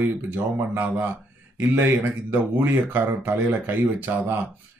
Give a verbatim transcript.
ஜெபம் பண்ணாதான், இல்லை எனக்கு இந்த ஊழியக்காரர் தலையில கை வச்சாதான்,